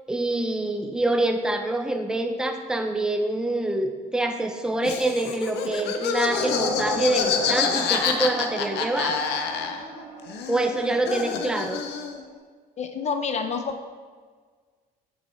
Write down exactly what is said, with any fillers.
y, y orientarlos en ventas, también te asesore en, en lo que es la, el montaje del stand y qué tipo de material llevar. O eso ya lo tienes claro. Eh, no, mira, no